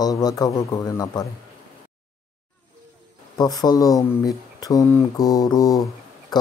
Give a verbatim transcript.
Cover করতে না পারে। বাফালো, মিথুন, গরু